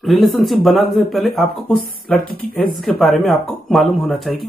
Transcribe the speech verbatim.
Relationship बनाने से पहले आपको उस लड़की की एज के बारे में आपको मालूम होना चाहिए।